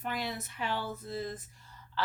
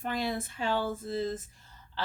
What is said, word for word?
friends' houses.